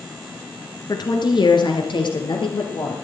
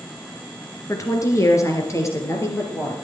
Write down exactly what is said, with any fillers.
For twenty years I have tasted nothing but water.